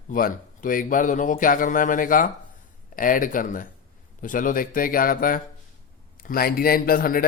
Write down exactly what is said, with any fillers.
One. तो एक बार दोनों को क्या करना है, मैंने कहा ऐड करना है। तो चलो देखते हैं क्या आता है। Ninety nine plus hundred